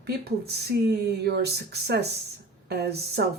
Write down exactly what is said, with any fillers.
people see your success as self